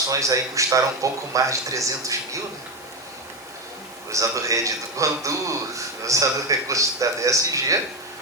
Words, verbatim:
aí custaram um pouco mais de trezentos mil, né? Usando rede do Guandu, usando recursos da D S G,